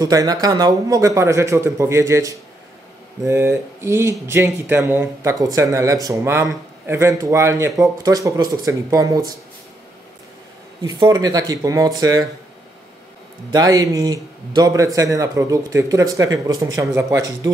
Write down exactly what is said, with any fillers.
tutaj na kanał, mogę parę rzeczy o tym powiedzieć i dzięki temu taką cenę lepszą mam. Ewentualnie po, ktoś po prostu chce mi pomóc i w formie takiej pomocy daje mi dobre ceny na produkty, które w sklepie po prostu musiałem zapłacić dużo.